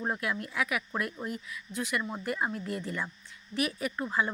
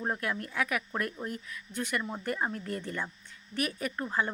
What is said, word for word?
গুলোকে আমি এক এক করে ওই জুসের মধ্যে আমি দিয়ে দিলাম, দিয়ে একটু ভালো